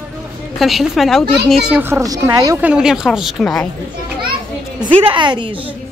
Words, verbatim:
كنحلف ما نعاود يا بنيتي نخرجك معايا وكنولي نخرجك معايا. زيده اريج